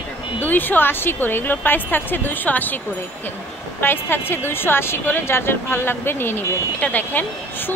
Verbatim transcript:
দুইশো আশি করে, এগুলো প্রাইস থাকছে দুইশো আশি করে, প্রাইস থাকছে দুইশো আশি করে। যার যার ভালো লাগবে নিয়ে নেবেন। এটা দেখেন